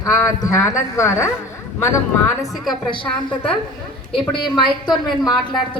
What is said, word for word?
ఆ ధ్యానం ద్వారా మనం మానసిక ప్రశాంతత, ఇప్పుడు ఈ మైక్తో నేను మాట్లాడుతున్నా